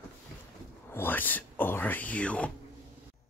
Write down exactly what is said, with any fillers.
What are you?